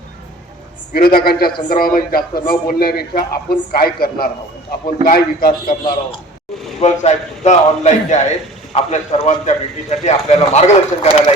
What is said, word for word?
विरोधकांच्या संदर्भामध्ये जास्त न बोलण्यापेक्षा आपण काय करणार आहोत, आपण काय विकास करणार आहोत. भुजबळ साहेब सुद्धा ऑनलाईन जे आहेत आपल्या सर्वांच्या भेटीसाठी आपल्याला मार्गदर्शन करायला